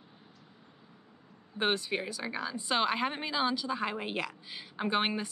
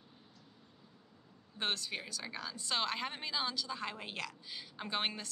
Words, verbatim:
those fears are gone. So I haven't made it onto the highway yet. I'm going this